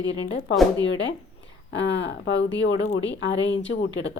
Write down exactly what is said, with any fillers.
പകുതിയുടെ പകുതിയോടുകൂടി അര ഇഞ്ച് കൂട്ടിയെടുക്കാം.